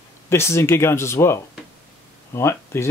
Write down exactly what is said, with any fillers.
This is in gig ohms as well. All right, these